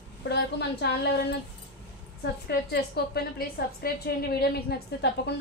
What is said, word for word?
ఇప్పటివరకు మన ఛానల్ ఎవరైనా సబ్స్క్రైబ్ చేసుకోకపోయినా ప్లీజ్ సబ్స్క్రైబ్ చేయండి. వీడియో మీకు నచ్చితే తప్పకుండా